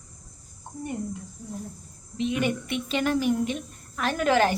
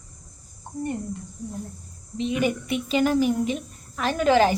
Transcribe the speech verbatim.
കുഞ്ഞിനുണ്ട് വീട് എത്തിക്കണമെങ്കിൽ അതിനൊരു ഒരാഴ്ച